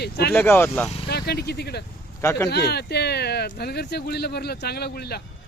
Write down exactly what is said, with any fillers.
कुठल्या गावातला? काकणकी तिकडं काकणकी ते धनगरच्या गुळीला भरलं, चांगला गुळीला.